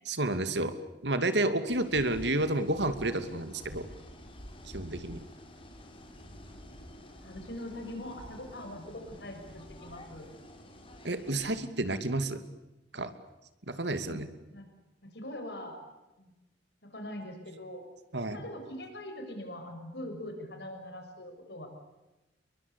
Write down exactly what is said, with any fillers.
そうなんですよ。まあ大体起きるっていうのの理由は多分ご飯くれたと思うんですけど、基本的に。私のうさぎも朝ごはんはすごく大切にしてきます。え、うさぎって泣きますか？泣かないですよね。な鳴き声は鳴かないんですけど、はい。まあでも機嫌がいい時には、あの、ブーブーって鼻を鳴らす音は